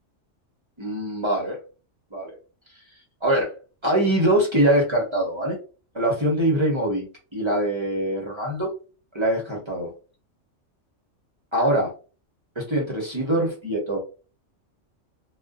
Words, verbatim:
Mm, vale, vale. A ver, hay dos que ya he descartado, ¿vale? La opción de Ibrahimovic y la de Ronaldo la he descartado. Ahora, estoy entre Seedorf y Eto'o.